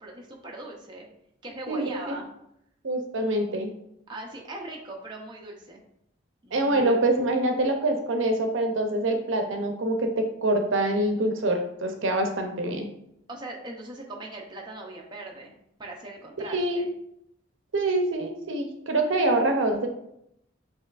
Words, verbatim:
pero es súper dulce, que es de Sí, sí, guayaba. justamente. Ah, sí, es rico, pero muy dulce. Eh, bueno, Mm, pues imagínate lo que es con eso, pero entonces el plátano como que te corta el dulzor, entonces queda bastante bien. o sea, entonces se comen el plátano bien verde para hacer el Sí, contraste. sí, sí, sí, creo que hay ahorrajados